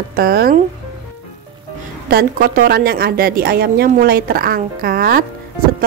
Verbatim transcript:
matang dan kotoran yang ada di ayamnya mulai terangkat. Setelah